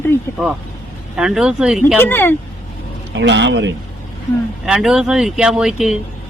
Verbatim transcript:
ഓ രണ്ടു ദിവസം ഇരിക്കാൻ രണ്ടു ദിവസം ഇരിക്കാൻ പോയിട്ട്